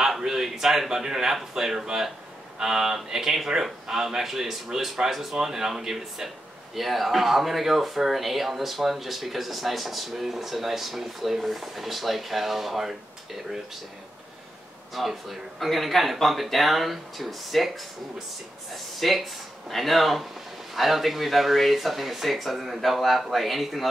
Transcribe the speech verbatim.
Not really excited about doing an apple flavor, but um, it came through. I'm actually really surprised with this one, and I'm going to give it a seven. Yeah, uh, I'm going to go for an eight on this one just because it's nice and smooth. It's a nice smooth flavor. I just like how hard it rips, and it's well, a good flavor. I'm going to kind of bump it down to a six. Ooh, a six. A six. I know. I don't think we've ever rated something a six other than Double Apple. Like anything